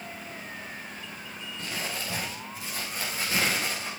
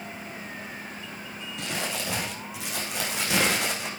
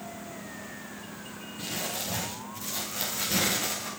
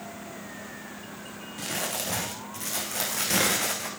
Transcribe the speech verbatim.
(no speech)